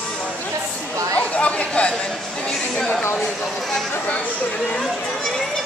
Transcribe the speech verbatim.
Okay, good. Then you can go.